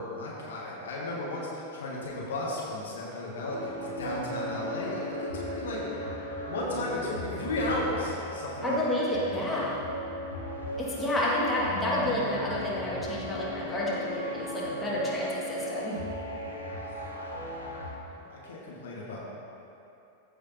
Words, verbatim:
I, I, I remember once trying to take a bus from Sanford Valley to downtown L A. It took me like, one time it took me three hours. Something. I believe it, yeah. It's, yeah, I think that, that would be like my other thing that I would change about like my larger communities, like a better transit system.